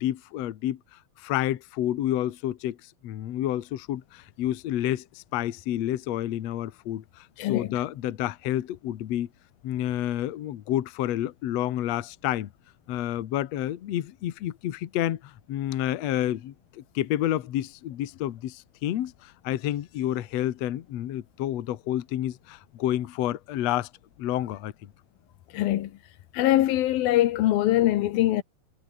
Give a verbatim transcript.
deep uh, deep fried food. We also check mm, we also should use less spicy, less oil in our food, so Correct. the the, the health would be mm, uh, good for a l- long last time. Uh, but uh, if if you if you can mm, uh, uh, capable of this this of these things, I think your health and mm, the, the whole thing is going for last longer, I think. Correct. And I feel like more than anything